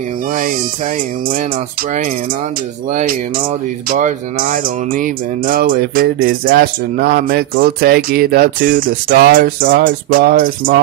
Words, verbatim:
Weighing, taying when I'm spraying, I'm just laying all these bars and I don't even know if it is astronomical. Take it up to the stars, stars, bars,